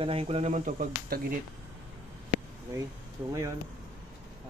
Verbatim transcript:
Ganahin ko lang naman to pag tag-init. Okay, so ngayon